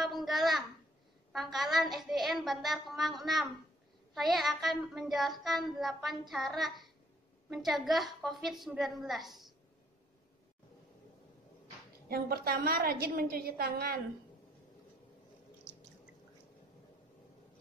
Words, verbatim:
Penggalang, Pangkalan S D N Bantar Kemang enam. Saya akan menjelaskan delapan cara mencegah COVID sembilan belas. Yang pertama, rajin mencuci tangan.